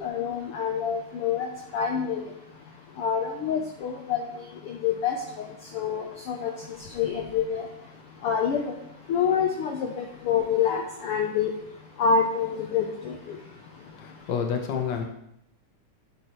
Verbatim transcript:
Rome and uh, Florence primarily. Uh, Rome was overwhelming in the best way, so so much history everywhere. Uh, Europe, Florence was a bit more relaxed and the art was breathtaking. Oh, that sounds